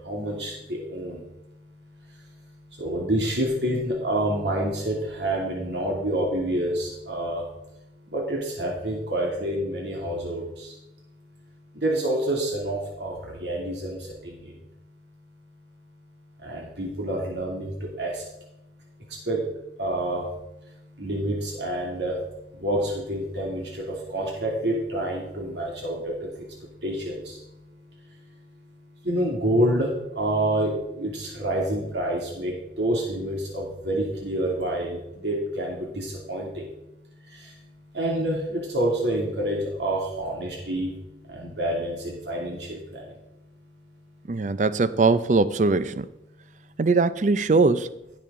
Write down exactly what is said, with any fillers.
how much they own. So this shift in uh, mindset have may not be obvious, uh, but it's happening quietly in many households. There is also a sense of, of realism setting in, and people are learning to ask, expect uh, limits and uh, works within them instead of constantly trying to match outdated expectations. You know, gold, uh, its rising price make those limits are very clear while they can be disappointing. And uh, it's also encourage our honesty and balance in financial planning. Yeah, that's a powerful observation. And it actually shows